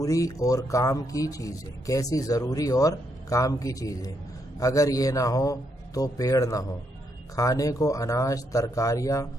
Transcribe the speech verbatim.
ज़रूरी और काम की चीज़ है। कैसी ज़रूरी और काम की चीज़ है। अगर ये ना हो तो पेड़ ना हो। खाने को अनाज, तरकारियाँ